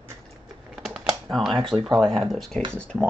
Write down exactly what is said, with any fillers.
I'll actually probably have those cases tomorrow.